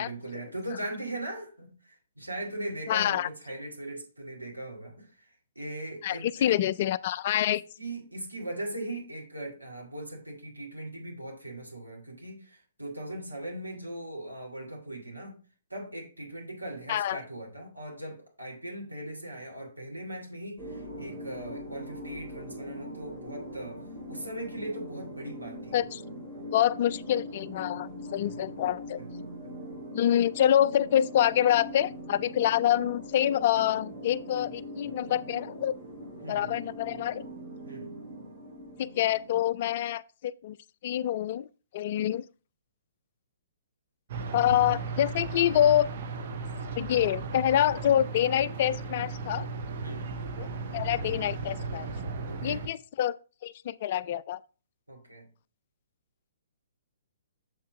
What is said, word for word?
बिल्कुल यार, तो तो जानती है ना, शायद तूने देखा होगा, हाँ कुछ हाइलाइट्स वाइलाइट्स तूने देखा होगा। ये हाँ, इसी एक वजह से हाँ हाइलाइट्स। इसकी इसकी वजह से ही एक अ, बोल सकते हैं कि टी ट्वेंटी भी बहुत फेमस हो गया, क्योंकि दो हज़ार सात में जो वर्ल्ड कप हुई थी ना, तब एक टी ट्वेंटी का लहर हाँ स्टार्ट हुआ था, और जब आई पी एल पहले से आया और पहले मैच में ही एक वन फिफ्टी एट रन बनाना, तो बहुत अ, उस समय के लिए तो बहुत बड़ी बात थी। सच, बहुत मुश्किल थी हाँ, सही से बात है। बिल्कुल। हम्म, चलो फिर तो इसको आगे बढ़ाते हैं। अभी फिलहाल हम सेम एक एक ही नंबर पे है ना, तो हम्म बराबर नंबर है हमारे। हम्म ठीक है, तो मैं आपसे पूछती हूँ हम्म, अ, जैसे कि वो ये पहला जो डे नाइट टेस्ट मैच था, हम्म वो पहला डे नाइट टेस्ट मैच ये हम्म किस अ, देश में खेला गया था? ओके।